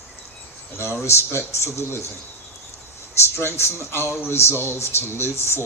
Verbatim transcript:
and our respect for the living. Strengthen our resolve to live for